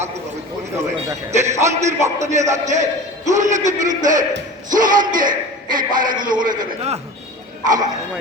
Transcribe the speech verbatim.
শান্তির বার্তা নিয়ে যাচ্ছে, দুর্নীতির বিরুদ্ধে স্লোগান দিয়ে এই পায়রাগুলো উড়ে দেবে।